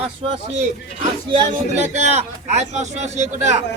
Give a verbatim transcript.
পাঁচশো আশি আশি আয় মধ্যে লেখা আয় পাঁচশো আশি কোটা